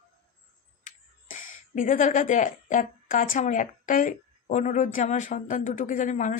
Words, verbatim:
বিধাতার কাছে এক কাছে আমার একটাই অনুরোধ যে আমার সন্তান দুটোকে যেন মানুষ